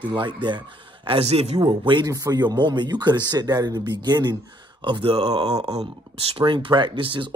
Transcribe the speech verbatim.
like that, as if you were waiting for your moment. You could have said that in the beginning of the uh, um, spring practices